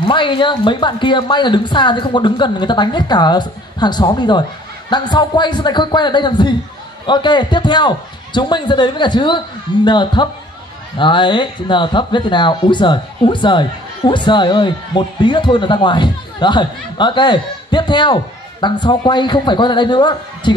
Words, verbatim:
May nhá, mấy bạn kia may là đứng xa chứ không có đứng gần, người ta đánh hết cả hàng xóm đi rồi. Đằng sau quay sao lại không quay lại đây làm gì? Ok, tiếp theo chúng mình sẽ đến với cả chữ N thấp. Đấy, chữ N thấp viết thế nào? Úi giời, úi giời, úi giời ơi, một tí thôi là ra ngoài. Rồi, ok, tiếp theo đằng sau quay không phải quay lại đây nữa, chỉ